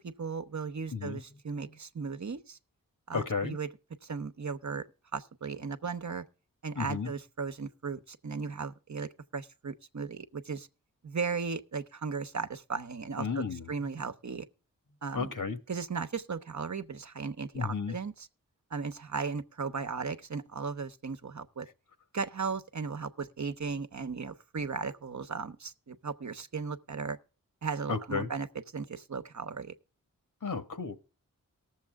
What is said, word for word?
people will use Mhm. those to make smoothies. Uh, so Okay. you would put some yogurt possibly in a blender and add Mhm. those frozen fruits, and then you have a, like, a fresh fruit smoothie, which is very, like, hunger satisfying and also Mm. extremely healthy, um, Okay. 'cause it's not just low calorie, but it's high in Mhm. antioxidants, um, it's high in probiotics, and all of those things will help with gut health, and it will help with aging and, you know, free radicals, um, s help your skin look better. It has a lot more Okay. benefits than just low calorie. Oh, cool.